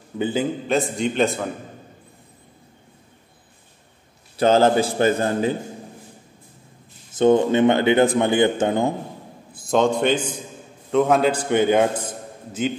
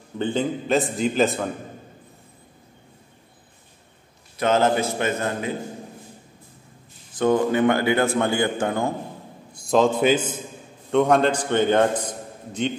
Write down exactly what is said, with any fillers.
Building plus G plus one చాలా best price అండి. So నేను డీటెయిల్స్ మళ్ళీ చెప్తాను. South face two hundred square yards, G